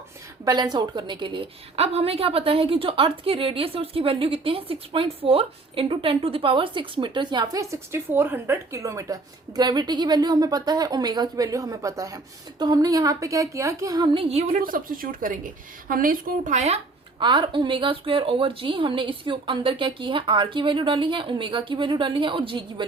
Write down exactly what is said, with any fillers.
Balance out करने के लिए। अब हमें क्या पता है कि जो अर्थ की रेडियस है उसकी वैल्यू कितनी है, six point four into ten to the power six metre, या फिर sixty four hundred kilometre. Gravity की वैल्यू हमें पता है, ओमेगा की वैल्यू हमें पता है। तो हमने यहाँ पे क्या किया कि हमने ये वैल्यू सब्स्टिट्यूट करेंगे। हमने इसको उठाया आर ओमेगा स्क्वायर ओवर जी, हमने इसके अंदर क्या की है, आर की वैल्यू डाली है, ओमेगा की वैल्यू डाली है और जी की वैल्यू